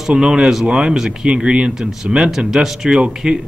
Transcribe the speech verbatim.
Also known as lime, is a key ingredient in cement, industrial